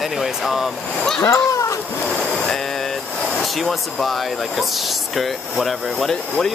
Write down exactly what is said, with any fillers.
Anyways, um, and she wants to buy like a skirt, whatever. What is, what do you